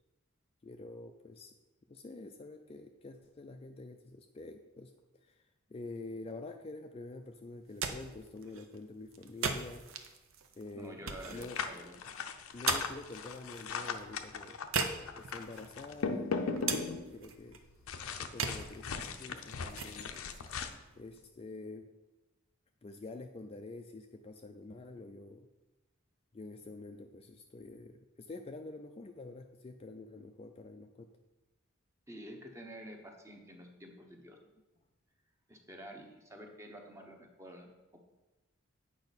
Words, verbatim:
Quiero, pues, no sé, saber qué, qué hace la gente en estos aspectos. Eh, la verdad es que eres la primera persona que le cuento, esto no lo cuento en mi familia. No, Eh, yo la verdad no, no no sabía mucho. le quiero contar a mi hermana ahorita que, que está embarazada. Quiero que, que tenga nuestros hijos también. Este, pues ya les contaré si es que pasa algo malo. Yo, yo en este momento pues estoy, eh, estoy esperando lo mejor, la verdad es que estoy esperando lo mejor para mi mascota. Sí, hay que tener paciencia en los tiempos de Dios, ¿no? Esperar y saber que Él va a tomar lo mejor, ¿no?